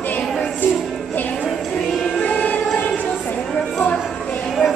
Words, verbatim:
There were two, there were three.